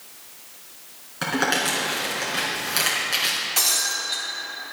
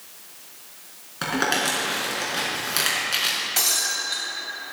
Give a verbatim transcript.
(no speech)